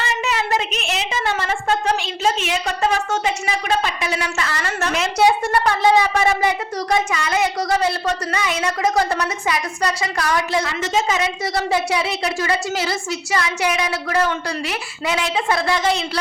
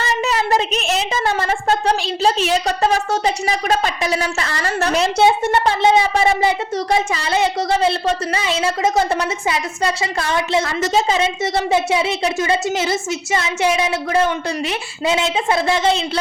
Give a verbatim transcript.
అండి అందరికి ఏంటో నా మనస్తత్వం, ఇంట్లోకి ఏ కొత్త వస్తువు తెచ్చినా కూడా పట్టలేనంత ఆనందం. మేము చేస్తున్న పండ్ల వ్యాపారంలో అయితే తూకాలు చాలా ఎక్కువగా వెళ్ళిపోతున్నా, అయినా కూడా కొంతమందికి సాటిస్ఫాక్షన్ కావట్లేదు. అందుకే కరెంట్ తూకం తెచ్చారు. ఇక్కడ చూడొచ్చు మీరు, స్విచ్ ఆన్ చేయడానికి కూడా ఉంటుంది. నేనైతే సరదాగా ఇంట్లో